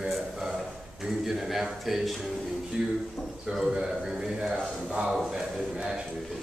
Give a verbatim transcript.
that uh, we can get an application in queue so that we may have some dollars that they can actually take